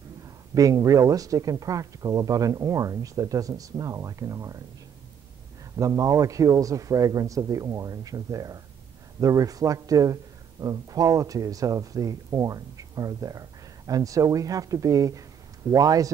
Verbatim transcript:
being realistic and practical about an orange that doesn't smell like an orange. The molecules of fragrance of the orange are there. The reflective uh, qualities of the orange are there. And so we have to be wise